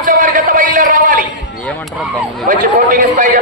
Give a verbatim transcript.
వారి జత బయలుదేరి రావాలి. మంచి పోటీని ఇస్తాయి.